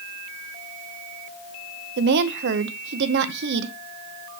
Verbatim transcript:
The man heard, he did not heed.